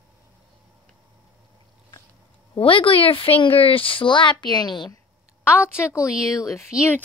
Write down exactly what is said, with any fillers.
Wiggle your fingers, slap your knee. I'll tickle you if you